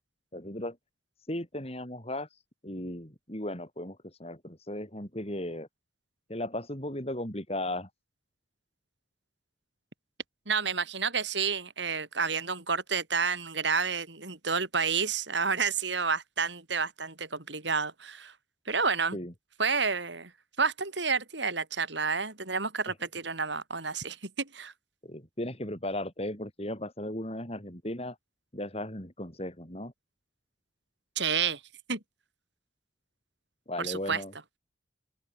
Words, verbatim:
Nosotros sí teníamos gas y, y bueno, podemos cocinar, pero eso hay gente que, que la pasa un poquito complicada. No, me imagino que sí, eh, habiendo un corte tan grave en, en todo el país, habrá sido bastante, bastante complicado. Pero bueno, Sí. fue, fue bastante divertida la charla, ¿eh? Tendremos que repetir una, ma- una así. Sí. Tienes que prepararte, ¿eh? Porque llega a pasar alguna vez en Argentina, ya sabes de mis consejos, ¿no? Sí, por Vale, bueno, supuesto.